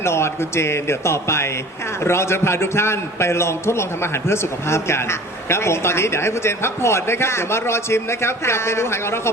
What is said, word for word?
นอนคุณเจนเดี๋ยวต่อไปเราจะพาทุกท่านไปลองทดลองทำอาหารเพื่อสุขภาพกันครับผมตอนนี้เดี๋ยวให้คุณเจนพักผ่อนนะครับเดี๋ยวมารอชิมนะครับกับเมนูอาหารของเรา